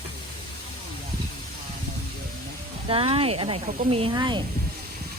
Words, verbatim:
ได้อันไหนเขาก็มีให้